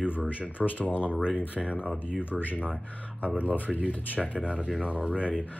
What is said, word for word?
YouVersion. First of all, I'm a raving fan of YouVersion. I, I would love for you to check it out if you're not already.